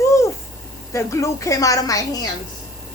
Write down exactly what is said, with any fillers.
Oof, the glue came out of my hands.